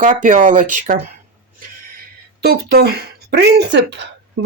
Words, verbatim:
капялочка. Тобто принцип